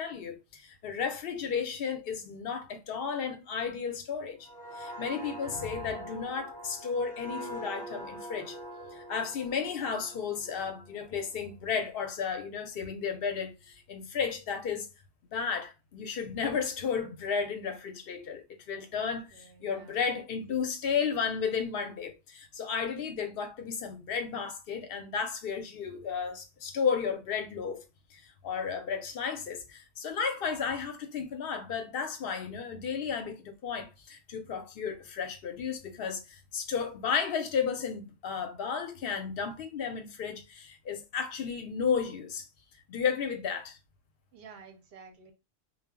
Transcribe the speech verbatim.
tell you, refrigeration is not at all an ideal storage. Many people say that do not store any food item in fridge. I've seen many households, um, you know, placing bread or uh, you know, saving their bread in, in fridge. That is bad. You should never store bread in refrigerator. It will turn your bread into stale one within one day. So ideally, there got to be some bread basket, and that's where you uh, s- store your bread loaf or uh, bread slices. So likewise, I have to think a lot, but that's why, you know, daily I make it a point to procure fresh produce, because store, buying vegetables in uh, bulk and dumping them in fridge is actually no use. Do you agree with that? Yeah, exactly.